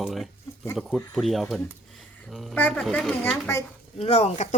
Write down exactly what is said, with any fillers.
เลยเป็นประคุดผู้เดียวเพิ่นไปปัดจักมีงานไปลองกระ